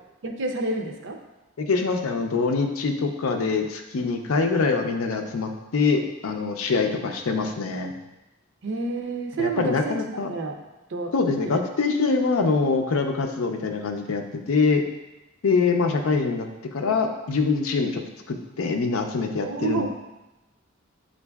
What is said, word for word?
野球されるんですか？野球しますね。あの、土日とかで月にかいぐらいはみんなで集まって、あの、試合とかしてますね。へえ、それもやっぱりなか学生時なか、代からと、そうですね、学生時代は、あの、クラブ活動みたいな感じでやってて、で、まあ、社会人になってから自分でチームちょっと作って、みんな集めてやってるの。おお、